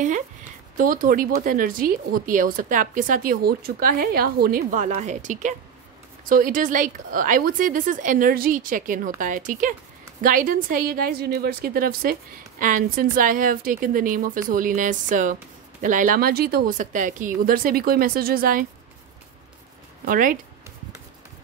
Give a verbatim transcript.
हैं तो थोड़ी बहुत एनर्जी होती है, हो सकता है आपके साथ ये हो चुका है या होने वाला है, ठीक है। So it is like I would say this is energy check in होता है, ठीक है। गाइडेंस है ये गाइज यूनिवर्स की तरफ से। And since I have taken the name of his holiness Dalai Lama जी, तो हो सकता है कि उधर से भी कोई मैसेजेस आए। ऑलराइट,